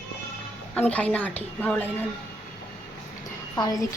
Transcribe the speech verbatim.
আমি খাই না আটি, ভালো লাগে না। আর এদিকে